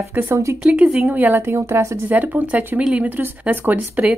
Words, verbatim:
São de cliquezinho e ela tem um traço de zero ponto sete milímetros nas cores preto